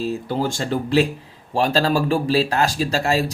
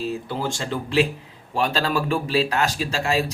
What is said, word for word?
tungod sa doble. Wa unta na magdoble, taas gyud ta kayo